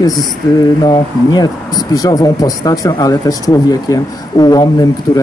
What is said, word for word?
Jest no, nie spiżową postacią, ale też człowiekiem ułomnym, który